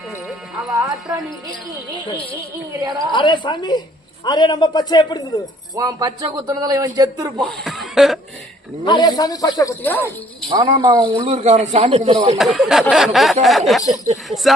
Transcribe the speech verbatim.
Array சாமி, array நம்ம பச்சை எப்படி இருந்தது? உன் பச்சை குத்துனதுல இவன் செத்து இருப்பான். அரே சாமி பச்சை குத்துக்க. ஆனா நான் உள்ளூர்காரன் சாமி கும்பிட